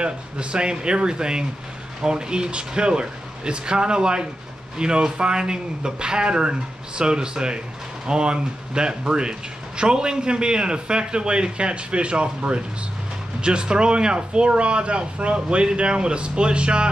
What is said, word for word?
the same everything on each pillar. It's kind of like, you know, finding the pattern, so to say, on that bridge. Trolling can be an effective way to catch fish off bridges. Just throwing out four rods out front, weighted down with a split shot,